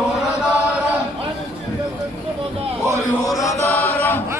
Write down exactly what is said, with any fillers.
Horadarım. Oy horadarım.